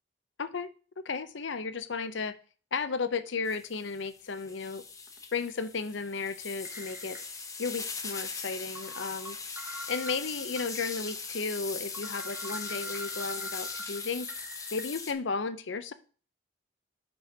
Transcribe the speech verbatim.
Okay. Okay. So yeah, you're just wanting to add a little bit to your routine and make some, you know, bring some things in there to to make it your weeks more exciting. Um, and maybe, you know, during the week too, if you have like one day where you go out and about to do things, maybe you can volunteer